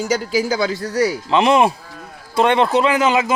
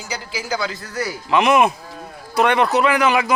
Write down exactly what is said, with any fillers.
interview কে হিন্দা পারিছে যে মামু তোরা এবার কোরবানি দাও লাগতো